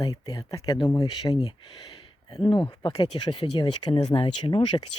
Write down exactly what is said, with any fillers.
знайти, а так я думаю, що ні. Ну, в пакеті щось у дівчинки, не знаю, чи ножик, чи